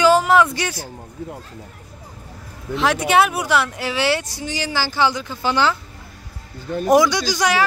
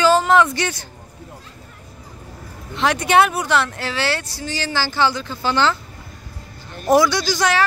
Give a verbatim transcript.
Olmaz, gir. Olmaz, gir altına. Hadi gel buradan. Evet, şimdi yeniden kaldır kafana. Orada düz ayak.